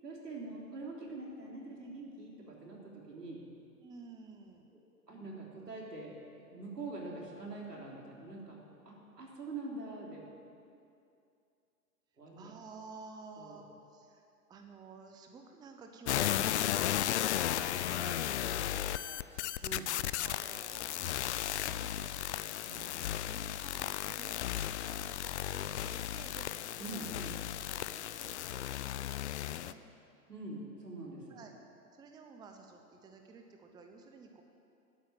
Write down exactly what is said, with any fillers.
どうしてんの？これ大きくなったらなとちゃん元気？とかってなった時にうーん。あ、なんか答えて、向こうがなんか引かないからみたいな、なんか、あ、あ、そうなんだで終わっちゃう。そああ。う。あの、すごくなんか気持ちがわかるなって思うんですけど、うん。なんかあの、お子さんってね、うん。今じゅっさいなんですよね。うん、そうなんです。はい。それでも、まあ、誘っていただけるっていうことは、要するにこ